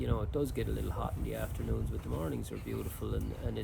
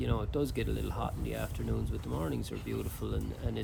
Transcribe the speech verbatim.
You know, it does get a little hot in the afternoons, but the mornings are beautiful, and, and it